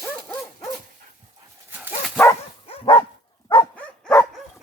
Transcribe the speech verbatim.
(no speech)